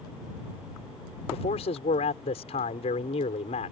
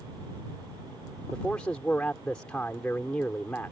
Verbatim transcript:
The forces were at this time very nearly matched.